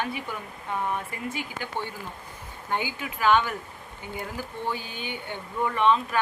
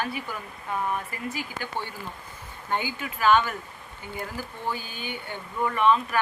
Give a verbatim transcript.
காஞ்சிபுரம் செஞ்சி கிட்ட போயிருந்தோம். Night travel, இங்கேருந்து போய் எவ்வளோ லாங் ட்ராவல்